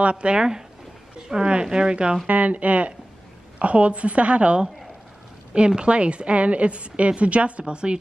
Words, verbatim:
up there. All right, there we go. And it holds the saddle in place, and it's it's adjustable. So you